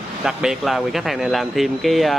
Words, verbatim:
Đặc biệt là quý khách hàng này làm thêm cái